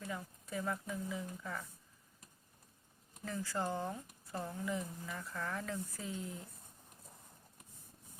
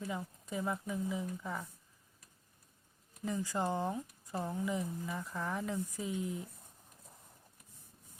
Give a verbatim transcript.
พี่น้องเจมักหนึ่งหนึ่งค่ะหนึ่งสองสองหนึ่งนะคะหนึ่งสี่